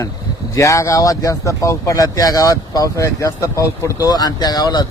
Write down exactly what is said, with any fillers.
ज्या गावात जास्त पाऊस पडला त्या गावात पावसाळ्यात जास्त पाऊस पडतो आणि त्या गावाला